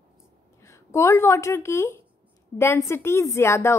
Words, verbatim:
cold water की density ज़्यादा